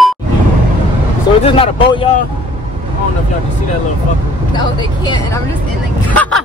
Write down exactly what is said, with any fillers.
So is this not a boat, y'all? I don't know if y'all can see that little fucker. No, they can't, and I'm just in the